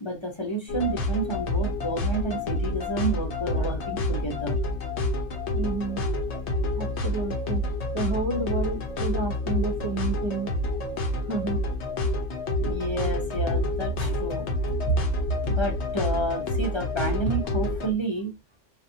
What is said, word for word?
but the solution depends on both government and citizen work, working together. Mm-hmm. Absolutely. The whole world is asking the same thing. Yes, yes, that's true. But uh, see, the pandemic hopefully